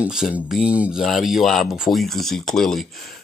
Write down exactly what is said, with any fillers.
and beams out of your eye before you can see clearly.